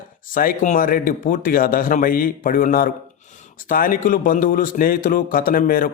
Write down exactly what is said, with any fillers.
సాయి కుమార్ రెడ్డి పూర్తిగా దహనమయ్యి పడి ఉన్నారు. స్థానికులు, బంధువులు, స్నేహితులు కథనం మేరకు